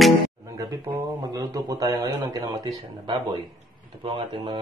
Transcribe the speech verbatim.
Magandang gabi po. Magluluto po tayo ngayon ng kinamatis na baboy. Ito po ang ating mga